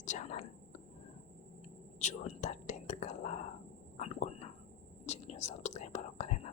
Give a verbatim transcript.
Channel June thirteenth కల్లా అనుకున్నా. చిన్న సబ్స్క్రైబర్ ఒక్కరైనా